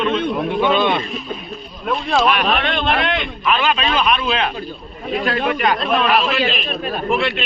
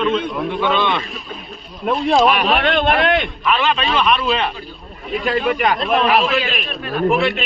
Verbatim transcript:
બંધ કરો લઉં જાવ હારવા ભાઈઓ હારું હે એક સાઈડ બચા ઓગણત્રીસ ઓગણત્રીસ